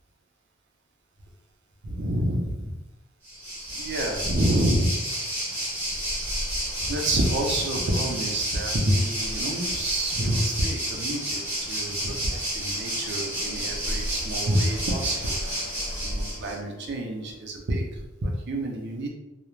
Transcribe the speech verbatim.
Yeah, let's also promise that we always will stay committed to protecting nature in every small way possible. Climate change is a big but human unit